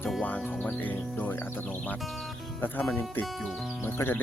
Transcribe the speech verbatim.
จะวางของมันเองโดยอัตโนมัติแล้วถ้ามันยังติดอยู่มันก็จะ